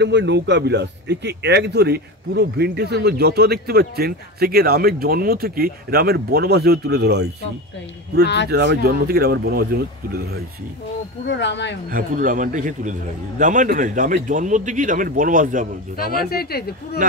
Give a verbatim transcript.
নৌকা বিলাস একে এক ধরে পুরো ভিনটেজের মধ্যে যত দেখতে পাচ্ছেন সেকে রামের জন্ম থেকে রামের বনবাস তুলে ধরা হয়েছে। পুরো রামের জন্ম থেকে রামের বনবাস তুলে ধরা হয়েছে। হ্যাঁ, পুরো রামায়ণটা এখানে তুলে ধরা হয়েছে। রামায়ণটা নয়, রামের জন্ম থেকেই রামের বনবাস যাবে। রামায়ণ না,